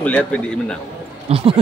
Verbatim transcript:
Melihat P D I menang.